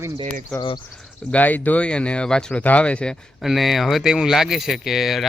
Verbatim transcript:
direct ગાય ધોઈ અને વાછડો ધાવે છે અને હવે તો એવું લાગે છે કે